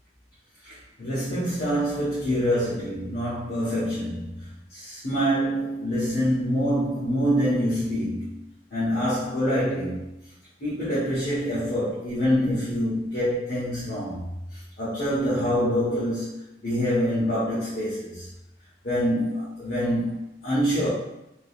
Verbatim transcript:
Respect starts with curiosity, not perfection. Smile, listen more, more than you speak, and ask politely. People appreciate effort even if you get things wrong. Observe the, how locals behave in public spaces. When, when unsure,